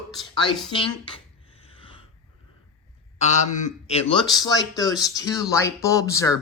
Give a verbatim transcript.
I think um, it looks like those two light bulbs are